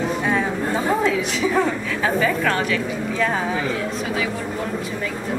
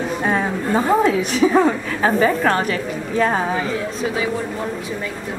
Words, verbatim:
Um, knowledge and background, yeah. yeah. So they would want to make the